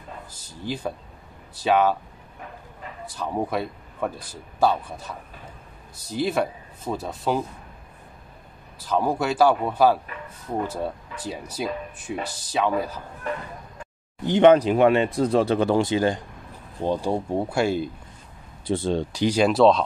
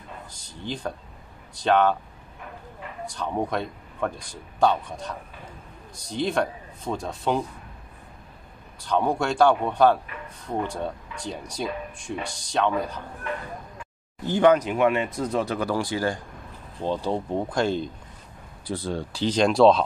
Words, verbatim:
洗衣粉加草木灰或者是稻壳糖。洗衣粉负责封，草木灰、稻壳炭负责碱性去消灭它。一般情况呢，制作这个东西呢，我都不会就是提前做好，